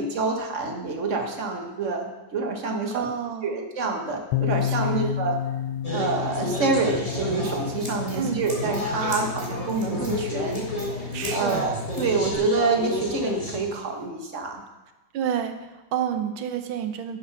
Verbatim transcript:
交谈也有点儿像一个有点儿像个小程序哦。员这样的，有点儿像那个，呃，Siri，就是手机上的那个 Siri，但是它好像功能更全。呃，对，我觉得也许这个你可以考虑一下。对，哦，你这个建议真的